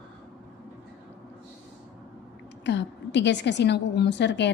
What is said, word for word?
Tigas kasi ng kuko mo, sir, kaya